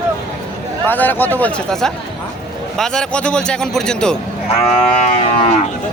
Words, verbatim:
বাজারে কত বলছে চাচা? বাজারে কত বলছে এখন পর্যন্ত?